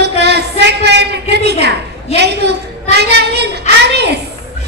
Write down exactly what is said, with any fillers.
ke segmen ketiga, yaitu Tanyain Anies.